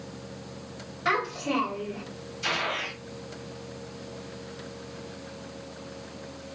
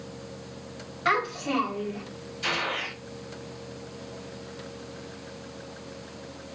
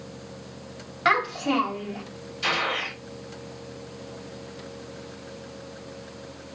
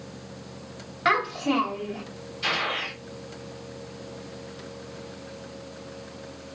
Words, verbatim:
Option.